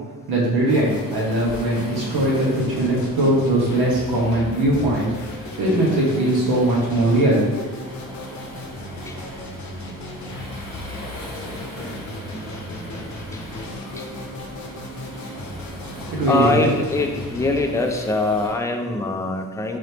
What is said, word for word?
That's brilliant. I love when historical fiction explores those less common viewpoints. It makes it feel so much more real. It really Uh, does. it, it really does. Uh, I am uh, trying